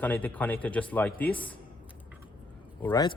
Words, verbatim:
connect the connector just like this. All right,